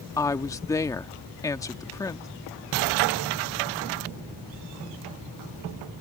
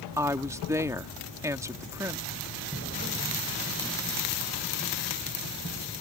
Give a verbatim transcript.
"I was there," answered the prince.